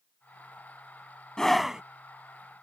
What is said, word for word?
(no speech)